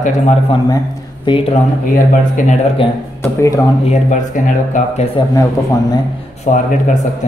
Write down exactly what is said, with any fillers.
अगर जो हमारे फ़ोन में पीट्रॉन ईयरबड्स के नेटवर्क हैं तो पीट्रॉन ईयरबड्स के नेटवर्क का आप कैसे अपने ओप्पो फ़ोन में फॉरवर्ड कर सकते हैं।